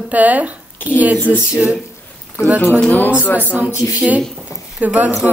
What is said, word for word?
Père, qui es aux cieux, que votre nom soit sanctifié, que votre